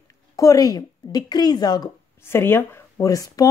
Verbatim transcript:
குறையும், டிக்ரீஸ் ஆகும். சரியா? ஒரு ஸ்பாட்